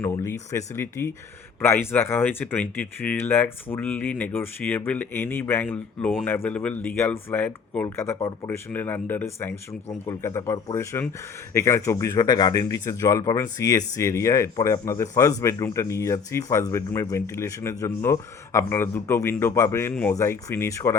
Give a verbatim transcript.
only facility price রাখা হয়েছে twenty-three lakhs fully negotiable any bank loan available legal flat Kolkata কর্পোরেশনের আন্ডারে sanction from Kolkata corporation. এখানে চব্বিশ ঘন্টা গার্ডেন রিচের জল পাবেন, সিএসসি এরিয়া। এরপরে আপনাদের ফার্স্ট বেডরুমটা নিয়ে যাচ্ছি। ফার্স্ট বেডরুমের ভেন্টিলেশনের জন্য আপনারা দুটো উইন্ডো পাবেন, মোজাইক ফিনিশ করা